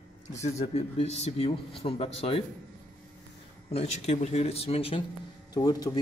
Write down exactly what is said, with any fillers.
This is the C P U from backside. On each cable here it's mentioned to where to be